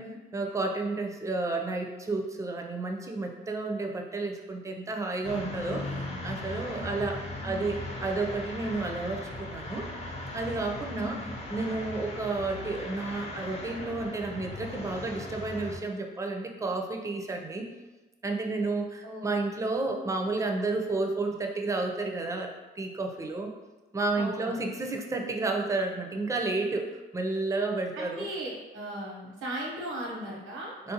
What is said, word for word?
ఆహ్, cotton dress ఆహ్, night suits గాని, మంచి మెత్తగా ఉండే బట్టలేసుకుంటే ఎంత హాయిగా ఉంటదో అసలు అలా అది అదొకటి నేను అలవరుచుకున్నాను. అది గాకుండా నేను ఒక టి నా రొటీన్‌లో అంటే నాకు నిద్రకి బాగా డిస్టర్బ్ అయిన విషయం చెప్పాలంటే కాఫీ, టీస్ అండి. అంటే నేను మా ఇంట్లో మామూలుగా అందరూ నాలుగు, 4:30కి తాగుతారు గదా! టీ, కాఫీలు. మా ఇంట్లో ఆరు, అవునవును. 6:30కి తాగుతారనమాట. ఇంకా లేట్ మెల్లగా పెడతారు. అంటే ఆహ్, సాయంత్రం 6:30కా?